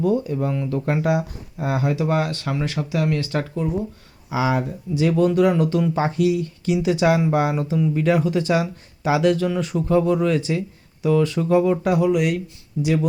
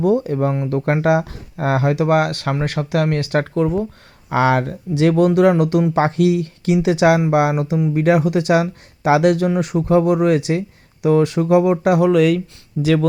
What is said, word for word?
এবং দোকানটা হয়তোবা সামনের সপ্তাহে আমি স্টার্ট করব। আর যে বন্ধুরা নতুন পাখি কিনতে চান বা নতুন ব্রিডার হতে চান তাদের জন্য সুখবর রয়েছে। তো সুখবরটা হলো এই যে